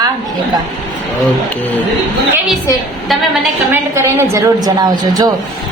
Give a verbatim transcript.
Okay કેવી છે તમે મને કમેન્ટ કરીને જરૂર જણાવજો. જો